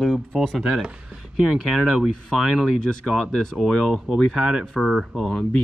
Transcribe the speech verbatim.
lube, full synthetic. Here in Canada, we finally just got this oil. Well, we've had it for, well, in B